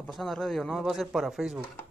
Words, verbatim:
Pasar en la radio, no va a ser para Facebook.